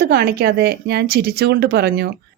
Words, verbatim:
പുറത്ത് കാണിക്കാതെ ഞാൻ ചിരിച്ചുകൊണ്ട് പറഞ്ഞു,